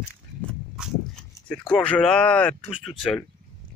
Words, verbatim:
Cette courge là, elle pousse toute seule.